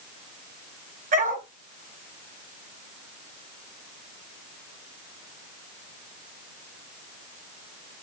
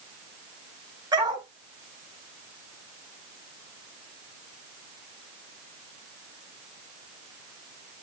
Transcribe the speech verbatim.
(no speech)